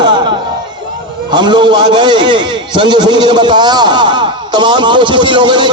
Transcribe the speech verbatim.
हम लोग वहां गए, संजय सिंह जी ने बताया, तमाम कोशिश लोगों ने